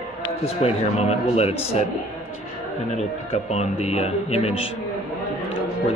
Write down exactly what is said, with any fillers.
Just wait here a moment. We'll let it sit, and it'll pick up on the uh, image where